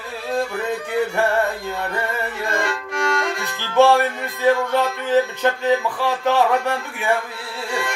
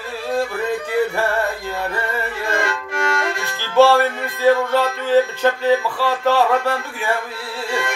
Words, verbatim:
باوی نوستی روزاتوی بچپلی مخاطا ربن بگیری